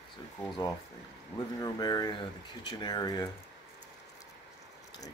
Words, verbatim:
So it cools off the living room area, the kitchen area.